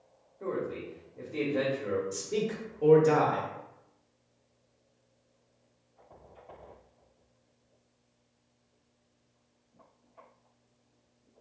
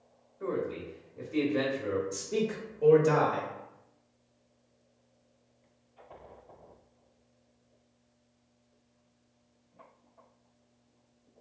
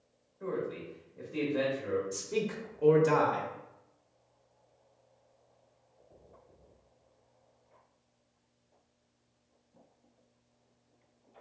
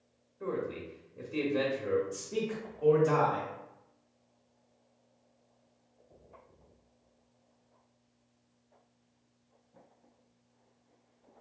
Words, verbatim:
Assuredly, if the adventurer speak or die.